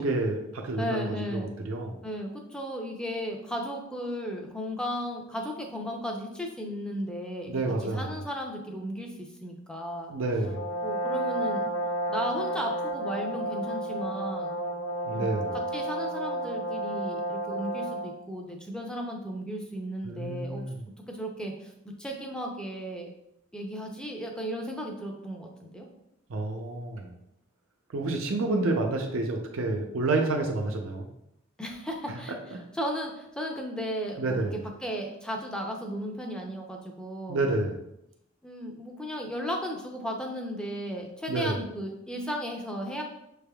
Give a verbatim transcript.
게 박혀져 있다는 거죠, 그런 예예. 것들이요. 예 그쵸. 이게 가족을 건강 가족의 건강까지 해칠 수 있는데 이게 네 같이 사는 맞아요. 사람들끼리 옮길 수 있으니까. 네. 어 그러면은 나 혼자 아프고 말면 괜찮지만 네. 같이 사는 사람들끼리 이렇게 옮길 수도 있고 내 주변 사람한테 옮길 수 있는데 '어 저 음. 어떻게 저렇게 무책임하게 얘기하지?' 약간 이런 생각이 들었던 것 같은데요. 어. 그럼 혹시 친구분들 만나실 때 이제 어떻게 온라인상에서 만나셨나요? 저는 저는 근데 뭐 그렇게 네네. 밖에 자주 나가서 노는 편이 아니어 가지고 네네. 음 뭐 그냥 연락은 주고받았는데 최대한 네. 그 일상에서 해야